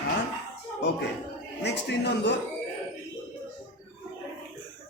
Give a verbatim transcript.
okay, next ಇನ್ನೊಂದು